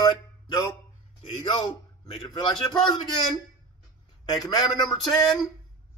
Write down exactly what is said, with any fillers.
Good. Nope. There you go. Make it feel like you're a person again. And commandment number ten.